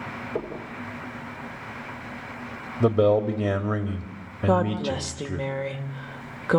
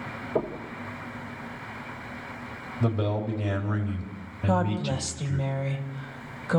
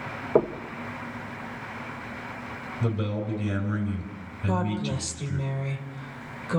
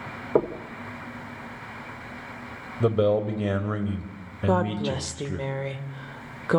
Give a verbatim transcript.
The bell began ringing. And God bless thee, Mary.